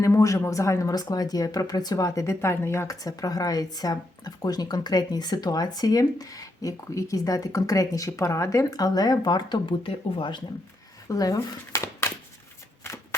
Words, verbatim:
не можемо в загальному розкладі пропрацювати детально, як це програється в кожній конкретній ситуації, якісь дати конкретніші поради, але варто бути уважним. Лев.